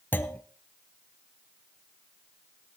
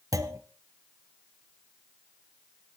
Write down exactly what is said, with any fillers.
(no speech)